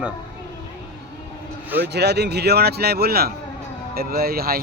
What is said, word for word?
ওই ছেলেটা তুমি ভিডিও বানাচ্ছিলে আমি বললাম এবার